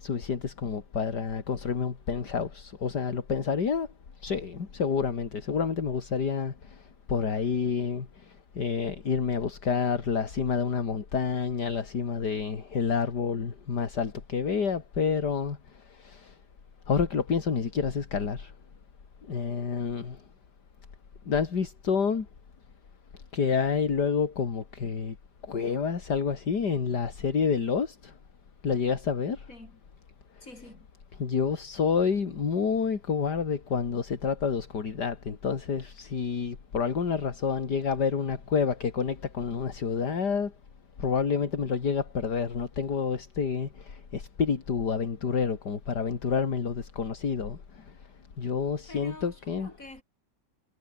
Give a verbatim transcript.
suficientes como para construirme un penthouse. O sea, ¿lo pensaría? Sí, seguramente. Seguramente me gustaría por ahí eh, irme a buscar la cima de una montaña, la cima de el árbol más alto que vea, pero ahora que lo pienso ni siquiera sé escalar. Eh, ¿Has visto que hay luego como que cuevas, algo así, en la serie de Lost? ¿La llegaste a ver? Sí, sí, sí. Yo soy muy cobarde cuando se trata de oscuridad, entonces si por alguna razón llega a haber una cueva que conecta con una ciudad, probablemente me lo llegue a perder. No tengo este espíritu aventurero como para aventurarme en lo desconocido. Yo siento que... que